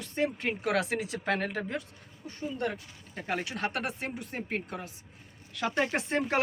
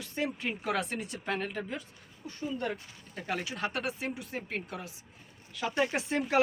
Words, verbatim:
Same print করা আছে নিচে প্যানেলটা ভিউয়ার্স, খুব সুন্দর একটা কালেকশন। হাতাটা সেম টু সেম প্রিন্ট করা আছে, সাথে একটা সেম কালার